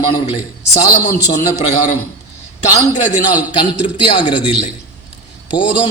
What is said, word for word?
மாணவர்களே, சாலமோன் சொன்ன பிரகாரம் காண்கிறதினால் கண் திருப்தி ஆகிறது இல்லை. போதும்